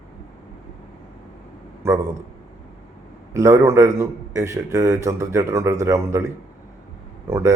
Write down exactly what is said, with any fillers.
നടന്നത്. എല്ലാവരും ഉണ്ടായിരുന്നു. ചന്ദ്രചേട്ടനുണ്ടായിരുന്നു, രാമന്തളി, നമ്മുടെ